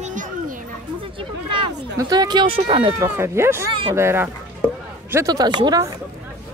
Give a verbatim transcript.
Może ci poprawić. No to jakie oszukane trochę, wiesz? Cholera. Że to ta dziura?